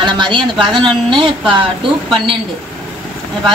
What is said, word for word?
அந்த மதியம் அந்த பதினொன்று டு பன்னெண்டு